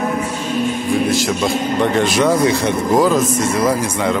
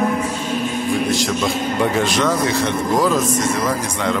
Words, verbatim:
Выдача багажа, выход в город, все дела, не знаю.